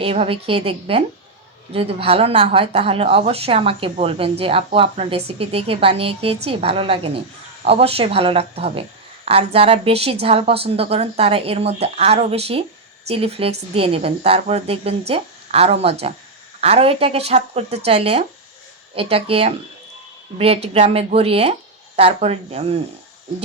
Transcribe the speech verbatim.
এভাবে খেয়ে দেখবেন। যদি ভালো না হয় তাহলে অবশ্যই আমাকে বলবেন যে আপু আপনার রেসিপি দেখে বানিয়ে খেয়েছি, ভালো লাগেনি। অবশ্যই ভালো লাগতে হবে। আর যারা বেশি ঝাল পছন্দ করেন তারা এর মধ্যে আরও বেশি চিলি ফ্লেক্স দিয়ে নেবেন, তারপরে দেখবেন যে আরও মজা। আরও এটাকে স্বাদ করতে চাইলে এটাকে ব্রেড গ্রামে গড়িয়ে তারপরে